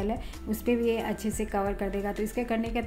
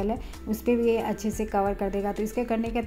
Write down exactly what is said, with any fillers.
है उस पर भी ये अच्छे से कवर कर देगा। तो इसके करने के